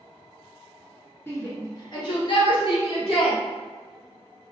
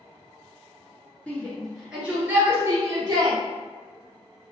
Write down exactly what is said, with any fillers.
leaving, and you'll never see me again.